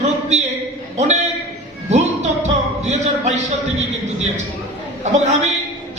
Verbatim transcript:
দিয়ে অনেক ভুল তথ্য দুই হাজার বাইশ সাল থেকে কিন্তু দিয়েছে এবং আমি